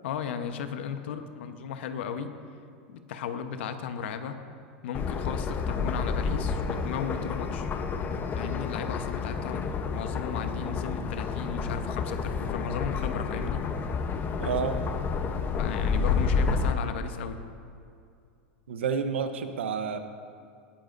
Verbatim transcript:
اه يعني شايف الانتر منظومة حلوة قوي، التحولات بتاعتها مرعبة، ممكن خلاص تفتح من على باريس وتموت الماتش. فاهمني اللعيبة أصلا بتاعتها معظمهم معديين سن التلاتين مش عارف خمسة وتلاتين، فمعظمهم خبرة فاهمني. اه يعني برضه مش هيبقى سهل على باريس قوي. زي الماتش بتاع